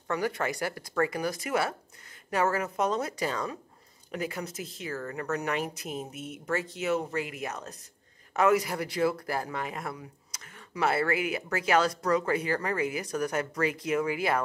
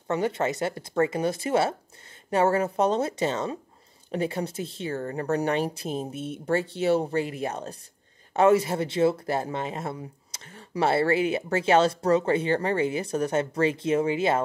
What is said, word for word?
from the tricep. It's breaking those two up. Now we're going to follow it down, and it comes to here, number nineteen, the brachioradialis. I always have a joke that my um my radi brachialis broke right here at my radius, so this I have brachioradialis.